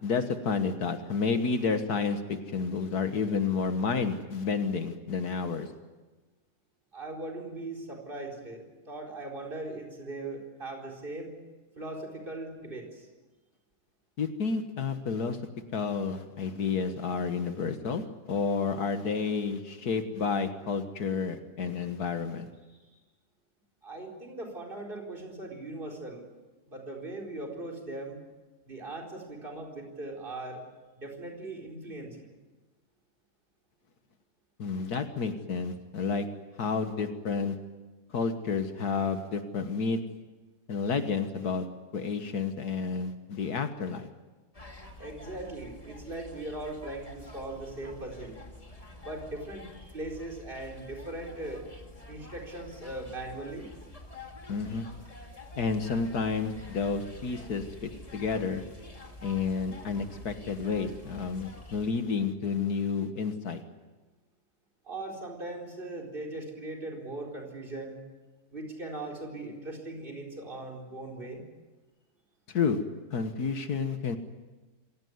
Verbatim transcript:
That's a funny thought. Maybe their science fiction books are even more mind bending than ours. I wouldn't be surprised. Thought I wonder if they have the same philosophical debates. You think uh, philosophical ideas are universal, or are they shaped by culture and environment? I think the fundamental questions are universal, but the way we approach them, the answers we come up with uh, are definitely influenced. Hmm, that makes sense. Like how different cultures have different myths and legends about creations and the afterlife. Exactly. It's like we are all trying to solve the same puzzle, but different places and different uh, instructions uh, manually. Mhm. And sometimes those pieces fit together in unexpected ways, um, leading to new insight. Or sometimes uh, they just created more confusion, which can also be interesting in its own, own way. True, confusion can